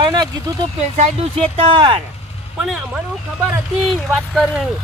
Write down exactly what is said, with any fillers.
એને કીધું તું પેસાડ્યું છે તર પણ અમારું ખબર હતી વાત કર